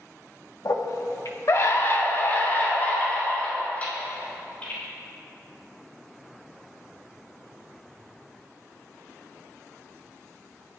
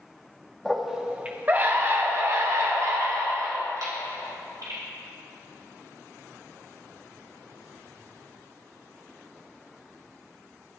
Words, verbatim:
(no speech)